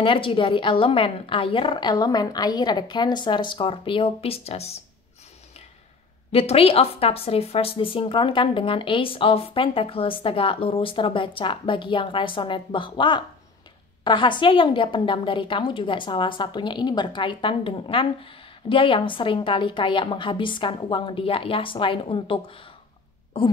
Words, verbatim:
Energi dari elemen air, elemen air ada Cancer, Scorpio, Pisces. The Three of Cups reverse disinkronkan dengan Ace of Pentacles, tegak lurus terbaca. Bagi yang resonate bahwa rahasia yang dia pendam dari kamu juga salah satunya ini berkaitan dengan dia yang seringkali kayak menghabiskan uang dia ya, selain untuk